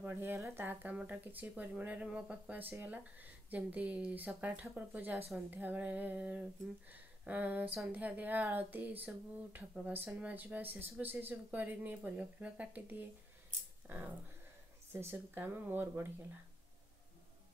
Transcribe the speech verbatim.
बढ़ियाला ता कामटा किसी परिमाण मो पाक आसीगला जमती सकाळ ठाकुर पूजा संध्या बेले संध्या दिया आलती सब ठाकुर बासन माजवा से सब से सब करनी परिया परिया काटी दिए आ से सब काम मोर बढ़ियाला।